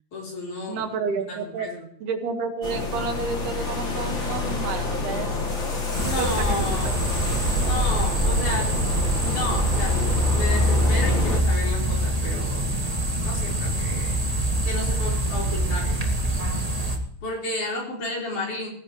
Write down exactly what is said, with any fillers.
Pues uno, No, pero yo la creo que, sorpresa. yo siempre que con los directores como son normal, o sea, es súper, súper. No, no, o sea, no, o sea, me desespero y quiero saber las cosas, pero no siento que, que no se puede ocultar. Porque ya en los cumpleaños de Marín